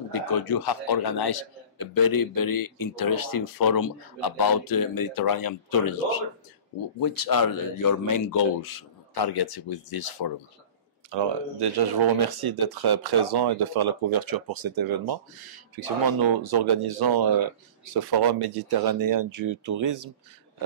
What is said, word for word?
because you have organized a very, very interesting forum about uh, Mediterranean tourism. Which are your main goals, targets with this forum? Alors, déjà, je vous remercie d'être présent et de faire la couverture pour cet événement. Effectivement, nous organisons euh, ce forum méditerranéen du tourisme